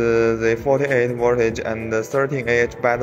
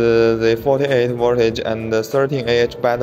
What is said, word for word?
The forty-eight voltage and the thirteen A H battery